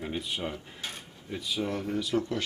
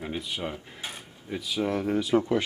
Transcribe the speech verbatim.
and it's uh, it's uh, there's no question.